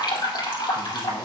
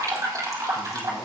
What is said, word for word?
Thank you, Mark.